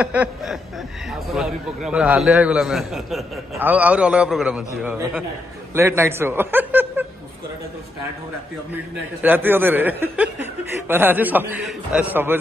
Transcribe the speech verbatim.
हाले गला मैं अलग प्रोग्राम अच्छी लेट नाइट शो राति अधे आज सब